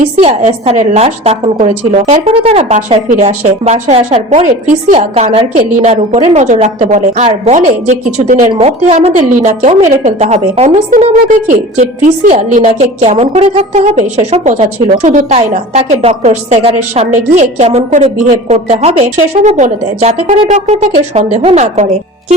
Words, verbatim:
ট্রিসিয়া এস্থারের লাশ দাফন করেছিল। এরপরে তারা বাসায় ফিরে আসে। বাসায় আসার পরে ট্রিসিয়া গানারকে লিনার উপরে নজর রাখতে বলে আর বলে যে কিছুদিনের মধ্যে আমাদের লিনাকেও মেরে ফেলতে হবে। অন্য সিনে আমরা দেখি যে ট্রিসিয়া লিনাকে কেমন করে থাকতে হবে সেসব বোঝাচ্ছিল। শুধু তাই না, তাকে ডক্টর সেগারের সামনে গিয়ে কেমন করে বিহেভ করতে হবে সেসবও বলে দেয়, যাতে করে ডক্টর তাকে সন্দেহ না করে।